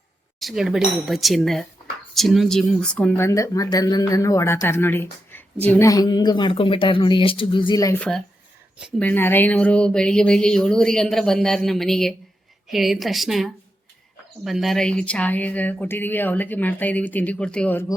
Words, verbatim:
ಗಡ್ಬಡಿ ಬಚ್ಚಿಂದ ಚಿನ್ನು gym ಮುಗಿಸ್ಕೊಂಡು ಬಂದು ಮಧ್ಯಾಹ್ನ ಓಡಾತಾರ ನೋಡಿ. ಜೀವನ ಹೆಂಗೆ ಮಾಡ್ಕೊಂಡ್ಬಿಟ್ಟಾರ ನೋಡಿ, ಎಷ್ಟು ಬ್ಯುಸಿ ಲೈಫ. ನಾರಾಯಣವರು ಬೆಳಿಗ್ಗೆ ಬೆಳಿಗ್ಗೆ ಏಳುವರೆಗೆ ಅಂದ್ರೆ ಬಂದಾರ ನಮ್ಮ ಮನೆಗೆ. ಹೇಳಿದ ತಕ್ಷಣ ಬಂದಾರ. ಈಗ ಚಹಾ ಈಗ ಕೊಟ್ಟಿದ್ದೀವಿ, ಅವಲಕ್ಕಿ ಮಾಡ್ತಾಯಿದ್ದೀವಿ, ತಿಂಡಿ ಕೊಡ್ತೀವಿ ಅವ್ರಿಗೂ.